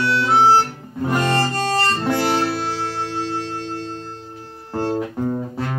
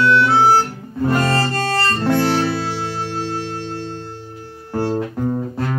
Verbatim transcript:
(no speech)